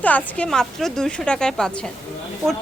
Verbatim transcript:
তো আজকে মাত্র দুইশো টাকায় পাচ্ছেন।